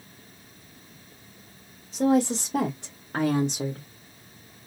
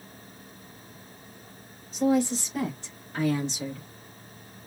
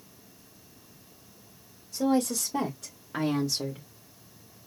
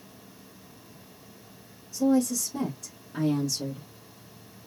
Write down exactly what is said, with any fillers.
So I suspect, I answered.